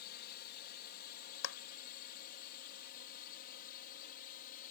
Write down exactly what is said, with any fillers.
(no speech)